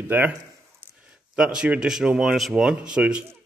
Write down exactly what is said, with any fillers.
There. That's your additional minus one. So it's